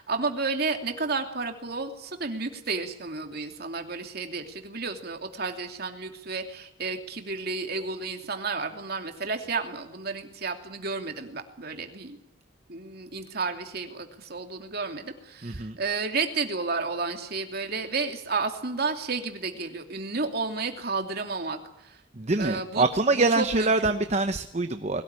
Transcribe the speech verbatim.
Ama böyle ne kadar para pul olsa da lüks de yaşamıyor bu insanlar. Böyle şey değil. Çünkü biliyorsun o tarz yaşayan lüks ve e, kibirli, egolu insanlar var. Bunlar mesela şey yapmıyor. Bunların şey yaptığını görmedim ben. Böyle bir mm, intihar ve şey vakası olduğunu görmedim. Hı hı. E, reddediyorlar olan şeyi böyle ve aslında şey gibi de geliyor. Ünlü olmayı kaldıramamak. Değil mi? E, bu, Aklıma bu gelen çok şeylerden bir tanesi buydu bu arada.